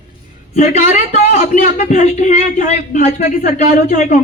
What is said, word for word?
सरकारें तो अपने आप में भ्रष्ट हैं, चाहे भाजपा की सरकार हो चाहे कांग्रेस